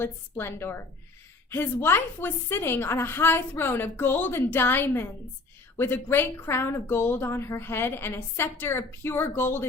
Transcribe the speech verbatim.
its splendor. His wife was sitting on a high throne of gold and diamonds, with a great crown of gold on her head and a scepter of pure gold